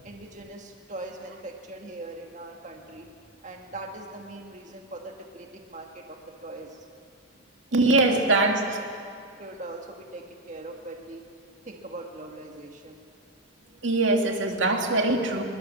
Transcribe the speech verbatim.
indigenous toys manufactured here in our country, and that is the main reason for the depleting market of the toys. Yes, that's Should also be taken care of when we think about globalization. yes, yes, yes, that's very true.